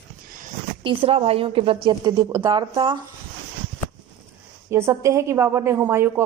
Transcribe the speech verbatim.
तीसरा, भाइयों के प्रति अत्यधिक उदारता। यह सत्य है कि बाबर ने हुमायूं को